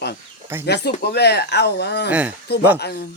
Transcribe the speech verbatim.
ไปอย่าสุกก็แม่เอาทุ่มอัน